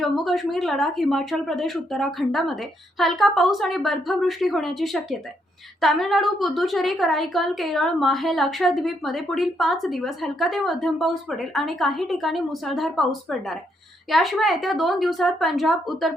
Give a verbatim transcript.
जम्मू काश्मीर, लडाख, हिमाचल प्रदेश, उत्तराखंडामध्ये हलका पाऊस आणि बर्फवृष्टी होण्याची शक्यता आहे। तामिळनाडू, पुदुचेरी, कराईकल, केरळ, माहे, लक्षद्वीपमध्ये पुढील पाच दिवस हलका ते मध्यम पाऊस पडेल आणि काही ठिकाणी मुसळधार पाऊस पडणार आहे। याशिवाय येत्या दोन दिवसात पंजाब, उत्तर